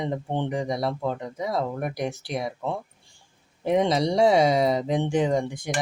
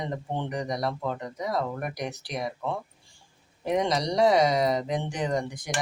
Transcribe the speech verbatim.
இந்த பூண்டு இதெல்லாம் போடுறது அவ்வளோ டேஸ்டியாக இருக்கும். இது நல்லா வெந்து வந்துச்சுன்னா